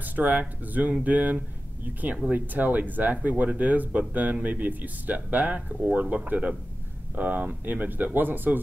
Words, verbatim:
abstract, zoomed in, you can't really tell exactly what it is, but then maybe if you step back or looked at a um, image that wasn't so